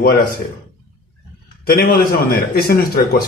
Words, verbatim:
igual a cero. Tenemos de esa manera, esa es nuestra ecuación.